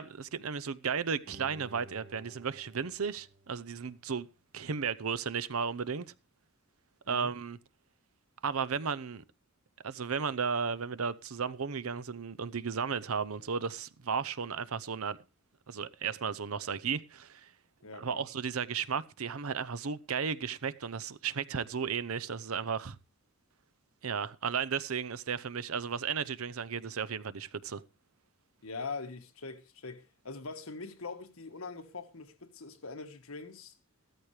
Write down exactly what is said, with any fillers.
es gibt nämlich so geile kleine Walderdbeeren, die sind wirklich winzig. Also die sind so Himbeergröße nicht mal unbedingt. Ähm, aber wenn man, also wenn man da, wenn wir da zusammen rumgegangen sind und die gesammelt haben und so, das war schon einfach so eine, also erstmal so Nostalgie, ja. aber auch so dieser Geschmack, die haben halt einfach so geil geschmeckt und das schmeckt halt so ähnlich, dass es einfach, ja, allein deswegen ist der für mich, also was Energy Drinks angeht, ist ja auf jeden Fall die Spitze. Ja, ich check, ich check. Also was für mich, glaube ich, die unangefochtene Spitze ist bei Energy Drinks,